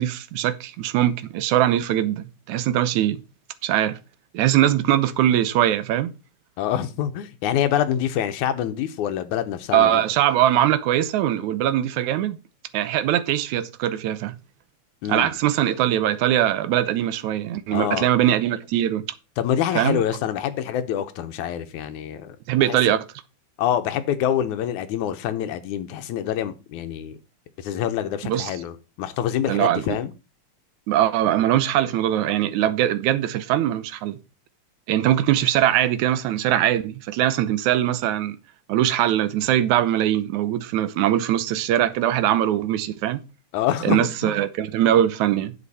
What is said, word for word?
نضيف بشكل مش ممكن، الشوارع نضيفة جدا، تحس انت ماشي مش عارف، تحس الناس بتنظف كل شوية، فاهم؟ اه. يعني هي بلد نظيفة، يعني شعب نظيف ولا البلد نفسها آه نظيفة؟ شعب، اه المعاملة كويسة وال- والبلد نضيفة جامد، يعني ح- بلد تعيش فيها تستقر فيها فعلا. على امم. عكس مثلا ايطاليا بقى، ايطاليا بلد قديمة شوية، يعني م- هتلاقي اه. مباني قديمة كتير و... طب ما دي حاجة حلوة فاهم؟ يا اسطى، انا بحب الحاجات دي اكتر، مش عارف يعني. تحب بحس. ايطاليا اكتر؟ اه، بحب جو المباني القديمة والفن القديم، تحس ان ايطاليا يعني بتظهر لك ده بشكل بص، حلو، محتفظين لو بالحاجات دي، على- فاهم؟ اه ما لهمش حل في الموضوع ده، يعني لا بجد بجد في الفن ما لهمش حل. يعني انت ممكن تمشي في شارع عادي كده، مثلا شارع عادي، فتلاقي مثلا تمثال مثلا ملوش حل، تمثال يتباع بملايين، موجود في معمول في نص الشارع كده، واحد عمله ومشي، فاهم؟ اه. الناس كانت مهتمة قوي بالفن يعني.